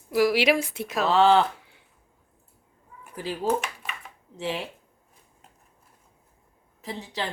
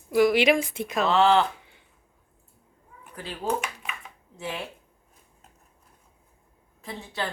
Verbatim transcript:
뭐 이름 스티커. 와. 그리고 이제 편집장